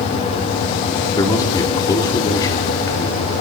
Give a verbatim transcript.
There must be a close relationship